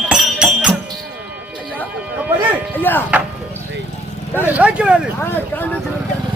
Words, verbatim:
ஐயா